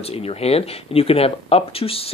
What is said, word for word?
in your hand, and you can have up to